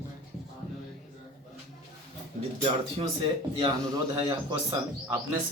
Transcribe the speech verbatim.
विद्यार्थियों से यह अनुरोध है, यह क्वेश्चन अपने से